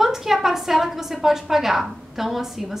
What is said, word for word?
Quanto que é a parcela que você pode pagar? Então, assim, você